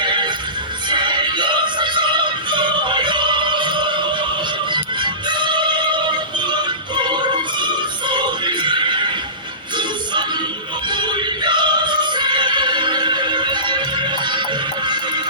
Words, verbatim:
Thank you.